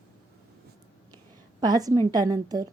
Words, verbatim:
पाच मिनटानंतर